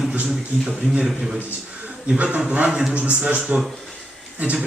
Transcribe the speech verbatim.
должны какие-то примеры приводить. И в этом плане нужно сказать, что эти